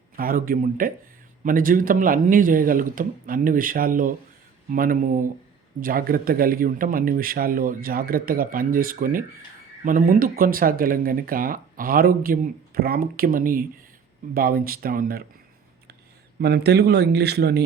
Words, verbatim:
ఆరోగ్యం ఉంటే మన జీవితంలో అన్నీ చేయగలుగుతాం. అన్ని విషయాల్లో మనము జాగ్రత్త కలిగి ఉంటాం. అన్ని విషయాల్లో జాగ్రత్తగా పని చేసుకొని మనం ముందుకు కొనసాగలం కనుక ఆరోగ్యం ప్రాముఖ్యమని భావించుతూ ఉన్నారు. మనం తెలుగులో ఇంగ్లీష్లోని